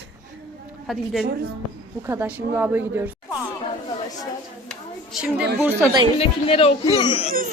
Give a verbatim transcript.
Hadi gidelim. Bu kadar. Şimdi lavaboya gidiyoruz. Arkadaşlar. Şimdi Bursa'dayız. Şimdikileri okuyorum.